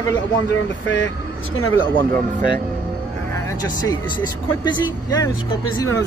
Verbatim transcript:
Have a little wander on the fair. Let's go and have a little wander on the fair and just see. It's, it's quite busy. Yeah, it's quite busy when I was